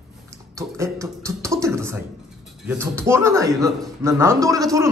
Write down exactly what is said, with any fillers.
と、え、と、と、取ってください。いや、と、取らないよ。な、な、なんで俺が取るの？